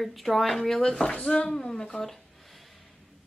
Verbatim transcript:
Drawing realism. Oh my god.